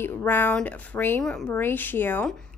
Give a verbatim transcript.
round frame ratio